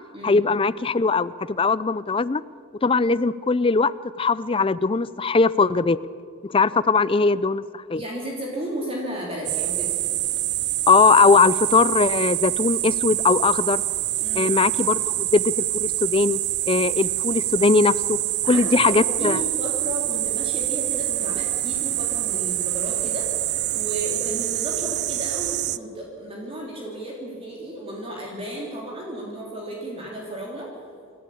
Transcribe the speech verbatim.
هيبقى معاكي حلو قوي، هتبقى وجبه متوازنه. وطبعا لازم كل الوقت تحافظي على الدهون الصحيه في وجباتك. انت عارفه طبعا ايه هي الدهون الصحيه؟ يعني زيت زيتون وسمنه بلدي او زبده. اه او على الفطار زيتون اسود او اخضر. آه معاكي برضو زبده الفول السوداني، آه الفول السوداني نفسه، كل دي حاجات. فتره كنت ماشيه فيها كده، كنت عملت كيتو فتره من الفترات كده، وكان النظام شبه كده قوي، بس كنت ممنوع نشويات نهائي، وممنوع البان طبعا، وممنوع فواكه ما عدا الفراوله،